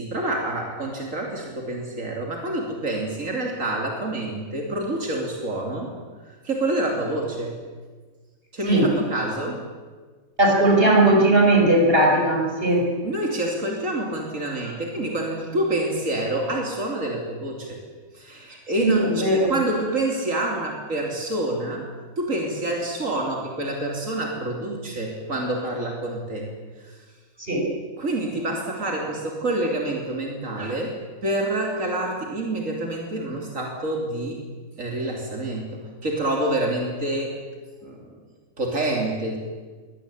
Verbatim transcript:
Prova a concentrarti sul tuo pensiero, ma quando tu pensi in realtà la tua mente produce un suono che è quello della tua voce. Ci hai mai fatto Sì, caso? ascoltiamo continuamente in pratica, sì. Noi ci ascoltiamo continuamente, quindi quando il tuo pensiero ha il suono della tua voce e È non c- vero. quando tu pensi a una persona, tu pensi al suono che quella persona produce quando parla con te. Sì, Quindi ti basta fare questo collegamento mentale per calarti immediatamente in uno stato di eh, rilassamento, che trovo veramente mm, potente.